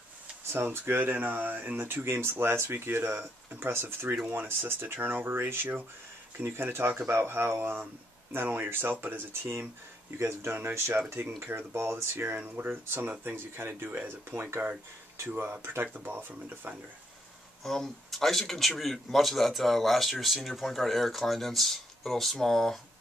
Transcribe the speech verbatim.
Sounds good. And uh, in the two games last week, you had an impressive three to one assist to turnover ratio. Can you kind of talk about how um, not only yourself but as a team, you guys have done a nice job of taking care of the ball this year, and what are some of the things you kind of do as a point guard to uh, protect the ball from a defender? Um, I actually contribute much of that to uh, last year's senior point guard Eric Kleindens. Little small